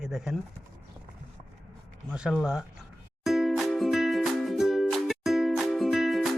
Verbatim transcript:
এই দেখেন মাশাআল্লাহ